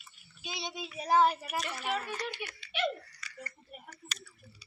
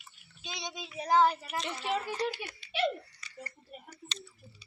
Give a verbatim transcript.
Video videolar.